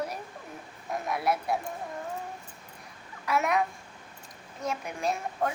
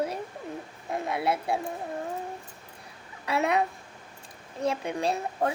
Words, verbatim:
Dans la table. Ana, il y a pas mal.